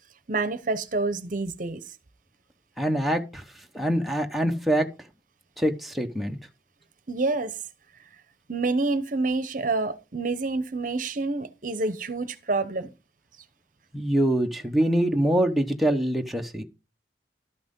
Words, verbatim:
manifestos these days. An act and and fact checked statement. Yes, many information, uh, misinformation is a huge problem. Huge. We need more digital literacy.